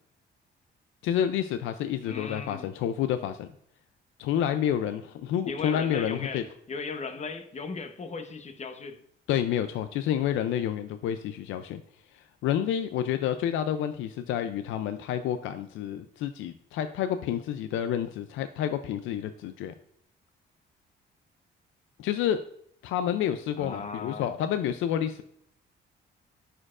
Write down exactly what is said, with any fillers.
就是历史它是一直都在发生，嗯、重复的发生，从来没有人，从来没有人会，因为人类永远不会吸取教训。对，没有错，就是因为人类永远都不会吸取教训。人类，我觉得最大的问题是在于他们太过感知自己，太太过凭自己的认知，太太过凭自己的直觉。就是他们没有试过嘛，啊、比如说他们没有试过历史，